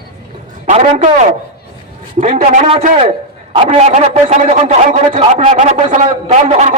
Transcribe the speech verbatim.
পারবেন তো? দিনটা মনে আছে আপনি আটানব্বই সালে যখন দখল করেছিলেন, আপনি আটানব্বই সালে দল যখন